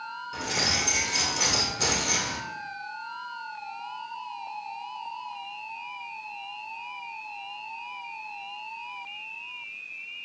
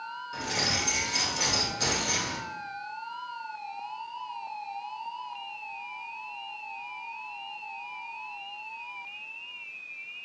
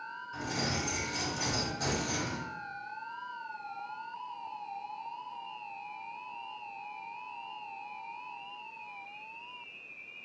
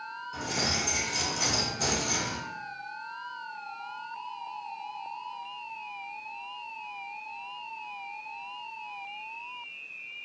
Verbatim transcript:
(no speech)